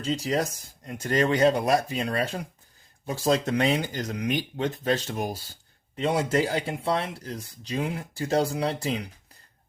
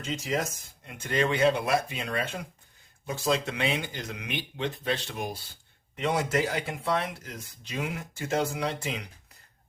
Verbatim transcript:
G T S, and today we have a Latvian ration. Looks like the main is a meat with vegetables. The only date I can find is June two thousand nineteen.